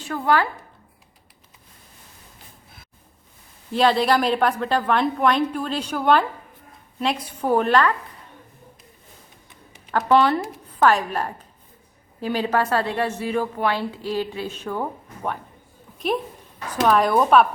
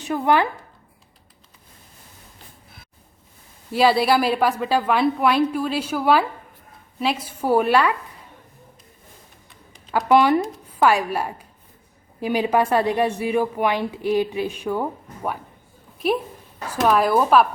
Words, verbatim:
To one, ये आ जाएगा मेरे पास बेटा one point two ratio one. Next four lakh upon five lakh, ये मेरे पास आ जाएगा zero point eight ratio one. Okay, so I hope आप